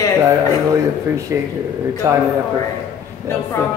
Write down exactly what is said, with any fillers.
I really appreciate her time and effort. No problem.